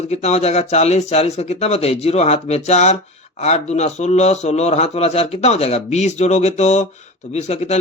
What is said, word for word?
तो कितना हो जाएगा चालीस, चालीस का कितना बताइए जीरो, हाथ में चार, आठ दूना सोलह, सोलह और हाथ वाला चार कितना हो जाएगा बीस, जोड़ोगे तो तो बीस का कितना